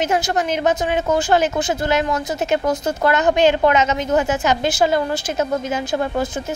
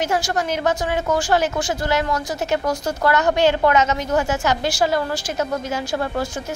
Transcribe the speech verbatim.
বিধানসভা নির্বাচনের কৌশল একুশে জুলাই মঞ্চ থেকে প্রস্তুত করা হবে। এরপর আগামী দু হাজার ছাব্বিশ সালে অনুষ্ঠিতব্য বিধানসভার প্রস্তুতি